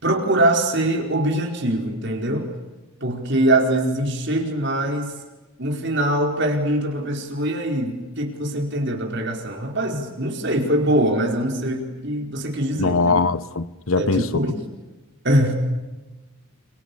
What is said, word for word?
procurar ser objetivo, entendeu? Porque às vezes encher demais, no final pergunta para a pessoa, e aí, o que que você entendeu da pregação? Rapaz, não sei, foi boa, mas eu não sei o que você quis dizer, entendeu? Nossa, já É tipo pensou? isso.